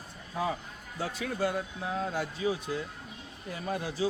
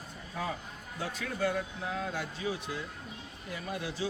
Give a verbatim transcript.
હા, દક્ષિણ ભારતના રાજ્યો છે એમાં રજો